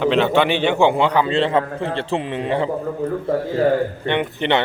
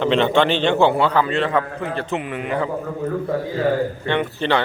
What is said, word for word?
ทำเป็นนะตอนนี้ยังขวางหัวคำอยู่นะครับเพิ่งจะทุ่มหนึ่งนะครับยังทีหน่อย